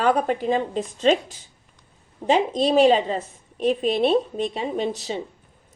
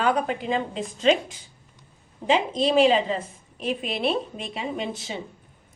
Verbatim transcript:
Nagapattinam district. Then email address, if any we can mention.